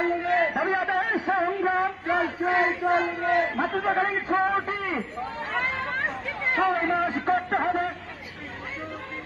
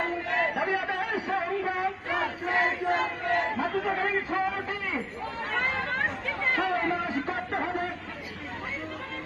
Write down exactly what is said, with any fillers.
দাবি আদায়ের সংগ্রাম মাতৃত্বকালীন ছুটি ছয় মাস করতে হবে।